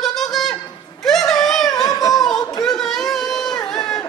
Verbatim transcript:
그래 그래 어머 그래